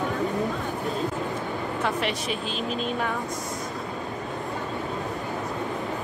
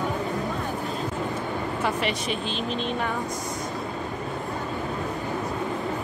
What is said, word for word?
Café Cherry, meninas.